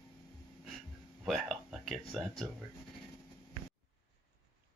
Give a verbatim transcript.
Well, I guess that's over.